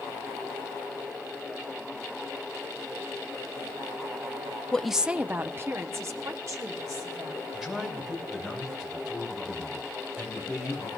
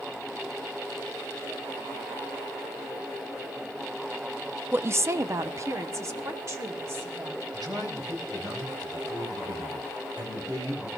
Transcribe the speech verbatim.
What you say about appearance is quite true, Mister Farrell. Try to hit the knife to the core of the body and the baby